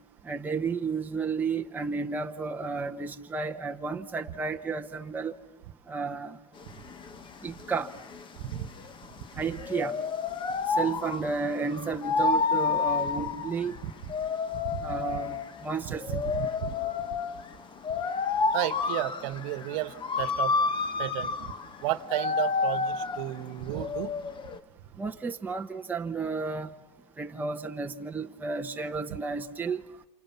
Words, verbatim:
Uh, Devi usually and end up uh, destroy. I once I tried to assemble uh, IKEA, IKEA self and uh, ends up without uh, woodly uh, monster city. IKEA can be a real test of patent. What kind of projects do you do? Mostly small things and uh, red house and the smell uh, shavels and I still